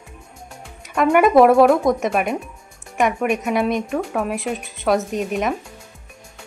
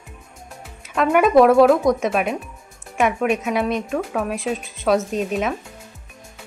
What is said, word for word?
আপনারা বড় বড়ও করতে পারেন। তারপর এখানে আমি একটু টমেটো সস দিয়ে দিলাম।